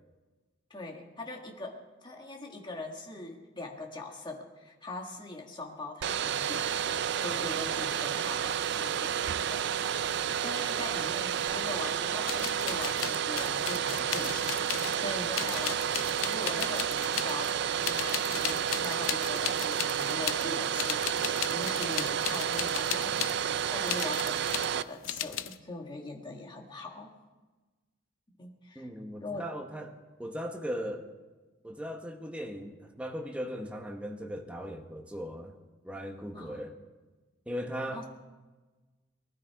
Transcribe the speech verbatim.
对，他就一个，他应该是一个人是两个角色，他饰演双胞胎，我觉得挺可怕的。但是在里面，他没有完全，他不是完全是完全是故事，所以就让我，就是我那个比较，就是看到一个很有趣的事，就是看就是但是完全不同的人设，所以我觉得演的也很好。嗯，我知道他，我知道这个，我知道这部电影 ，Michael B. Jordan 常常跟这个导演合作 ，Ryan Coogler，因为他，